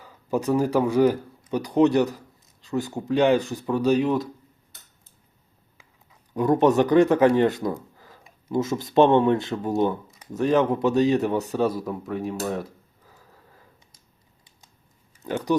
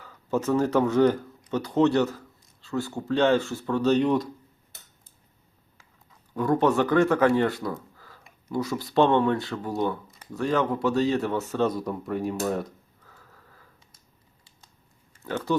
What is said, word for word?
Пацани там вже підходять, щось купляють, щось продають. Група закрита, звісно. Ну, щоб спама менше було. Заявку подаєте, вас одразу там приймають. А хто